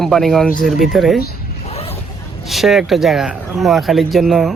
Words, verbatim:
কোম্পানিগঞ্জের ভিতরে সে একটা জায়গা নোয়াখালীর জন্য